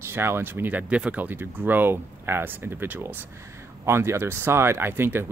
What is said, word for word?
challenge, we need that difficulty to grow as individuals. On the other side, I think that